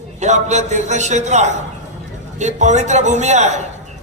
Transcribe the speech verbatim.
हे आपलं तीर्थक्षेत्र आहे, ही पवित्र भूमी आहे.